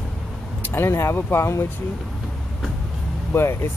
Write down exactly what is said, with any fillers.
I didn't have a problem with you, but it's